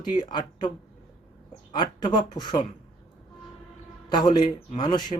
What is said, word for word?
যদি আট্টভা পোষণ, তাহলে মানুষে